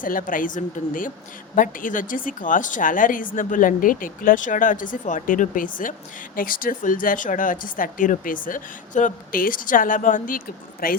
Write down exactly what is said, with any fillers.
ఎలా ప్రైస్ ఉంటుంది. బట్ ఇది వచ్చేసి కాస్ట్ చాలా రీజనబుల్ అండి. టెక్యులర్ సోడా వచ్చేసి forty rupees, next full jar soda వచ్చేసి థర్టీ రూపీస్. సో టేస్ట్ చాలా బాగుంది, ప్రైస్